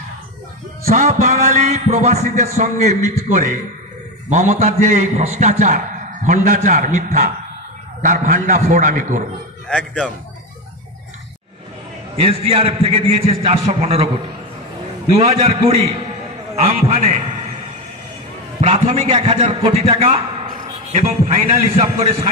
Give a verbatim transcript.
সব বাঙালি প্রবাসীদের সঙ্গে মিট করে মমতার যে এই ভ্রষ্টাচার, ভণ্ডাচার, মিথ্যা, তার ভান্ডা ফোড় আমি করব একদম। এসডিআরএফ থেকে দিয়েছে চারশো পনেরো কোটি। দু হাজার কুড়ি আমফানে প্রাথমিক এক হাজার কোটি টাকা এবং ফাইনাল হিসাব করে